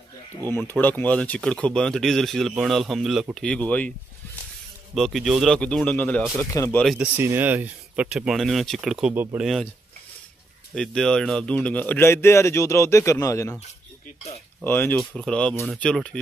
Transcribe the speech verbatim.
तो वो मन थोड़ा कमा दें चिकड़ खोबा तो डीजल शीजल पाना अलहमदुलिल्लाह को ठीक हुआ ही। बाकी जोधरा को दूर डंगा लिया रखे ना बारिश दसी ने पट्ठे पाने ने चिकड़ खोबा पड़े अज इदे आ जनाब दूर डंगा जरा इदे आ जोधरा उदे करना आ जाना जो फिर खराब होना। चलो ठीक।